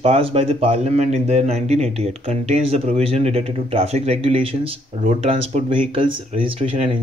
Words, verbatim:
passed by the Parliament in the year nineteen eighty-eight contains the provision related to traffic regulations, road transport vehicles, registration and